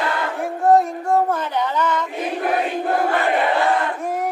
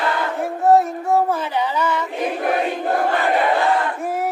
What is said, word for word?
ಹಿಂಗು ಹಿಂಗು ಮಾಡ್ಯಾಳ